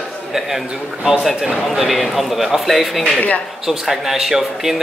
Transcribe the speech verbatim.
En dat doe ik altijd een andere, weer een andere aflevering. En het, ja. Soms ga ik naar een show voor kinderen.